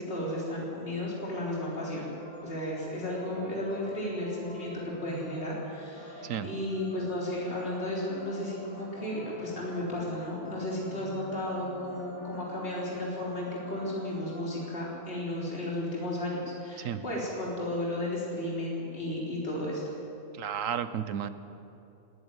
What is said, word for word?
todos están unidos por la misma pasión. O sea, es, es algo, es algo increíble el sentimiento que puede generar. Sí. Y pues no sé, hablando de eso, no sé si como que, pues a mí me pasa, ¿no? No sé si tú has notado cómo, cómo ha cambiado así la forma en que consumimos música en los, en los últimos años, Sí, pues con todo lo del streaming y, y todo esto. claro, con tema